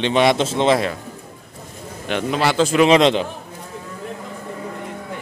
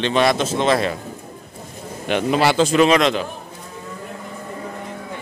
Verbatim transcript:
lima ratus luwih ya. Ya enam ratus belum ngono to.